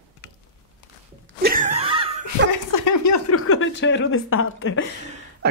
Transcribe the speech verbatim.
Questo è il mio trucco leggero d'estate.